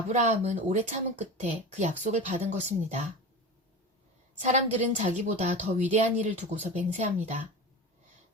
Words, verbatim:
아브라함은 오래 참은 끝에 그 약속을 받은 것입니다. 사람들은 자기보다 더 위대한 일을 두고서 맹세합니다.